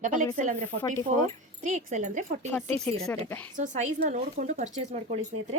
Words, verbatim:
Double XL ಅಂದ್ರೆ forty four, three Excel ಅಂದ್ರೆ forty six ಇರುತ್ತೆ. ಸೊ ಸೈಜ್ ನ ನೋಡ್ಕೊಂಡು ಪರ್ಚೇಸ್ ಮಾಡ್ಕೊಳ್ಳಿ ಸ್ನೇಹಿತರೆ.